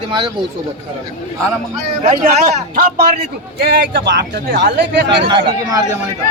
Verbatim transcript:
माझ्या भाऊ सोबत थाप मारली तू आलंय मारले म्हणे